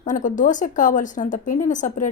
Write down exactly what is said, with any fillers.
మనకు దోశకు కావాల్సినంత పిండిని సపరేట్